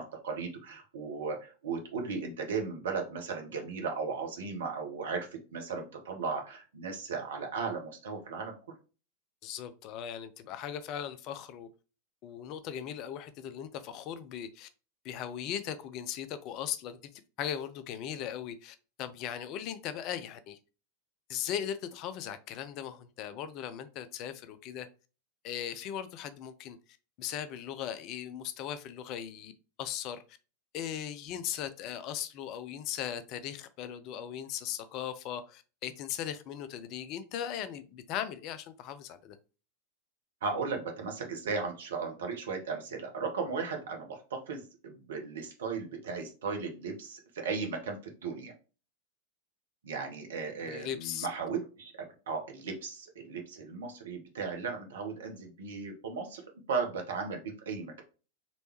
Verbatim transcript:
التقاليد و وتقول لي أنت جاي من بلد مثلًا جميلة أو عظيمة أو عرفت مثلًا تطلّع ناس على أعلى مستوى في العالم كله. بالضبط آه، يعني بتبقى حاجة فعلًا فخر و ونقطة جميلة أوي حتّة اللي أنت فخور ب بهويتك وجنسيتك وأصلك، دي بتبقى حاجة برضه جميلة أوي. طب يعني قُل لي أنت بقى يعني إزاي قدرت تحافظ على الكلام ده؟ ما هو أنت برضه لمّا أنت تسافر وكده آآ، في برضه حد ممكن بسبب اللغة آآ، مستواه في اللغة يأثّر، آآ، ينسى ت أصله أو ينسى تاريخ بلده أو ينسى الثقافة، آآ، تنسلخ منّه تدريجي، أنت بقى يعني بتعمل إيه عشان تحافظ على ده؟ هاقول لك باتمسّك إزاي عن ش عن طريق شوية أمثلة، رقم واحد أنا باحتفظ بالstyle بتاعي، ستايل اللبس في أي مكان في الدنيا. يعني آآ آآ ما اللبس، حاولتش قبل آه، اللبس، اللبس المصري بتاعي اللي أنا متعوّد أنزل بيه في مصر، ب باتعامل بيه في أي مكان.